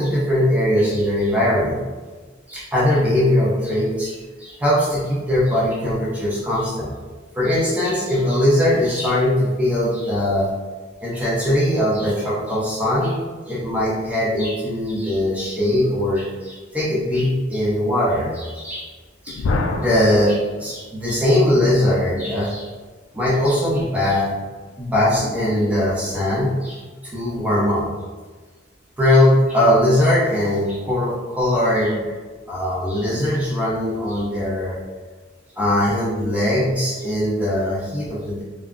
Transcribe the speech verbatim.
different areas in their environment. Other behavioral traits helps to keep their body temperatures constant. For instance, if a lizard is starting to feel the intensity of the tropical sun, it might head into the shade or take a dip in water. The, the same lizard uh, might also ba- bask in the sand to warm up. Pearl uh, lizard and cor- colored uh, lizards run on their uh, hind legs in the heat of the day.